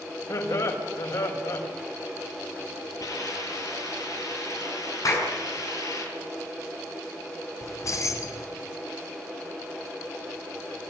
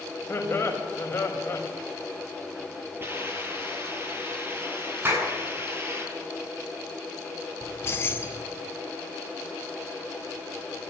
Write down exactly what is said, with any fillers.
(no speech)